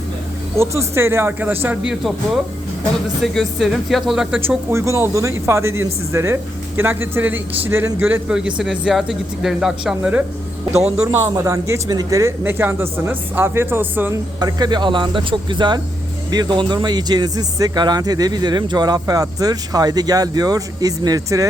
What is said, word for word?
otuz TL arkadaşlar bir topu. Onu da size gösteririm. Fiyat olarak da çok uygun olduğunu ifade edeyim sizlere. Genellikle Tireli kişilerin gölet bölgesine ziyarete gittiklerinde akşamları dondurma almadan geçmedikleri mekandasınız. Afiyet olsun. Harika bir alanda çok güzel bir dondurma yiyeceğinizi size garanti edebilirim. Coğrafya hayattır. Haydi gel diyor İzmir Tire.